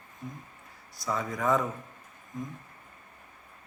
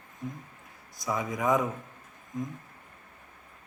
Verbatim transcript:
ಸಾವಿರಾರು